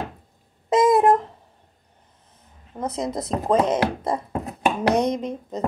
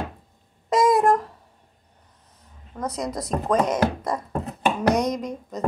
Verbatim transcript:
pero unos ciento cincuenta, maybe, pues